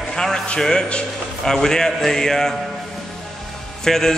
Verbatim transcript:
Current church uh, without the uh, feathers